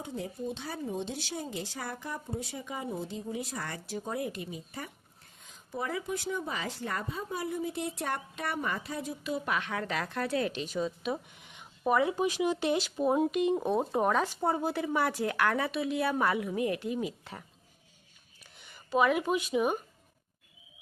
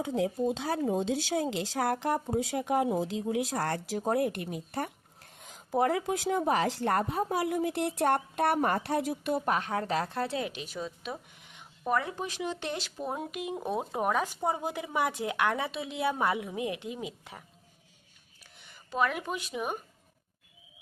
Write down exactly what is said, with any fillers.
প্রধান নদীর সঙ্গে শাখা প্রশাখা নদীগুলি সাহায্য করে, এটি মিথ্যা। পরের প্রশ্ন বাইশ, লাভা মালভূমিতে চাপটা মাথাযুক্ত পাহাড় দেখা যায়, এটি সত্য। পরের প্রশ্ন তেইশ, পন্টিং ও টরাস পর্বতের মাঝে আনাতোলিয়া মালভূমি, এটি মিথ্যা। পরের প্রশ্ন